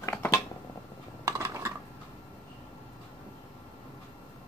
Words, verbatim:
(no speech)